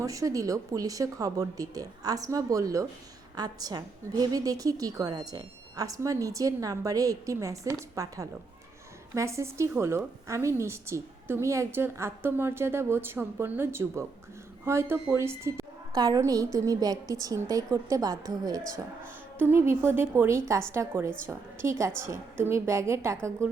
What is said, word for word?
পরামর্শ দিল পুলিশে খবর দিতে। আসমা বলল, আচ্ছা ভেবে দেখি কি করা যায়। আসমা নিজের নাম্বারে একটি মেসেজ পাঠালো। মেসেজটি হলো, আমি নিশ্চিত তুমি একজন আত্মমর্যাদাবোধ সম্পন্ন যুবক। হয়তো পরিস্থিতির কারণেই তুমি ব্যাগটি ছিনতাই করতে বাধ্য হয়েছ। তুমি বিপদে পড়েই কাজটা করেছ। ঠিক আছে, তুমি ব্যাগের টাকাগুলো